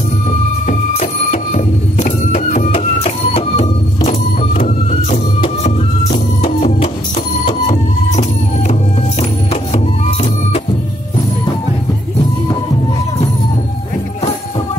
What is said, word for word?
(no speech)